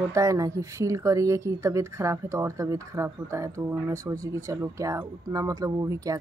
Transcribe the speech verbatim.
होता है ना कि फील करिए कि तबीयत ख़राब है तो और तबीयत ख़राब होता है। तो मैं सोची कि चलो क्या उतना मतलब वो भी क्या